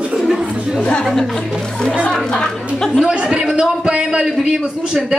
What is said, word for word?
Ночь с бревном, поэма о любви. Мы слушаем, да?